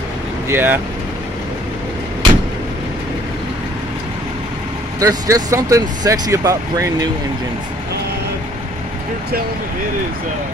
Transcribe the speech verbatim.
Yeah. There's just something sexy about brand new engines. Uh, you're telling me it is... Uh